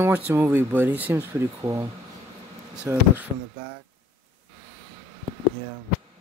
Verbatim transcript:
I watched the movie, but he seems pretty cool. So it looks from the back. Yeah.